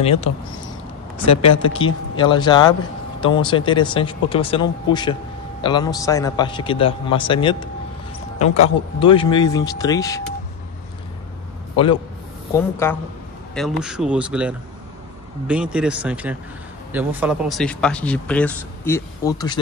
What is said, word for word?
Caneta, ó. Você aperta aqui, ela já abre. Então isso é interessante porque você não puxa, ela não sai na parte aqui da maçaneta. É um carro dois mil e vinte e três. Olha como o carro é luxuoso, galera. Bem interessante, né? Já vou falar para vocês parte de preço e outros